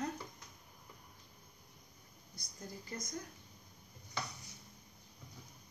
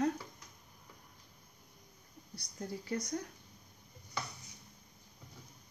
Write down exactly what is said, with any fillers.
इस तरीके से